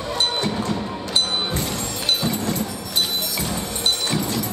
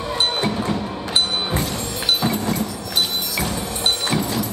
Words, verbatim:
(no speech)